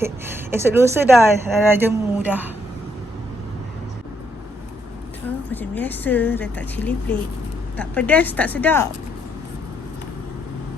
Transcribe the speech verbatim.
Esok lusa dah dah jemu dah. Tu macam biasa, dah tak chili flake. Tak pedas, tak sedap.